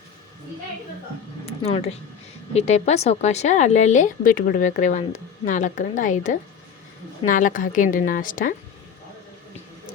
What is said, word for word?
ನೋಡಿರಿ ಈ ಟೈಪ ಸಾವಕಾಶ ಅಲ್ಲಲ್ಲಿ ಬಿಟ್ಬಿಡ್ಬೇಕ್ರಿ. ಒಂದು ನಾಲ್ಕರಿಂದ ಐದು ನಾಲ್ಕು ಹಾಕೀನಿ ರೀ ನಾ ಅಷ್ಟ.